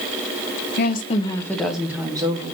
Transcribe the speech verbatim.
Cast them half a dozen times over.